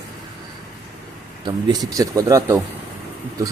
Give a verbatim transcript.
Там двести пятьдесят квадратов.